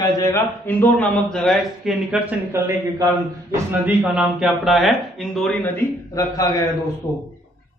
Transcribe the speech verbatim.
आ जाएगा इंदौर नामक जगह के निकट से निकलने के कारण इस नदी का नाम क्या पड़ा है, इंदौरी नदी रखा गया है दोस्तों।